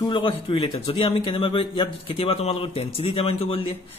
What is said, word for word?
tour লগত সেইটো related যদি আমি কেনেবাকৈ ইয়াত কেতিয়াবা তোমালোকক টেন্সিটি ডিটাৰমাইন কৰিব দিয়ে